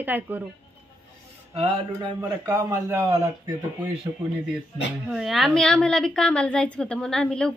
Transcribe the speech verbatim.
काय करू? आलू नाही, मला कामाला जावं लागते तर पैसे कोणी देत नाही. आम्ही आम्हाला बी कामाला जायचं होतं म्हणून आम्ही लवकर